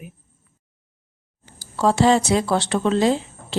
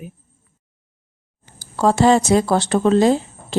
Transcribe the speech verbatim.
কথায় আছে কষ্ট করলে